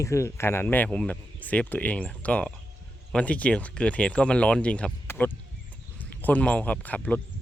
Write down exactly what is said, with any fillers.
นี่คือขนาดแม่ผมแบบเซฟตัวเองนะก็วันที่เกิดเกิดเหตุก็มันร้อนจริงครับรถคนเมาครับขับรถ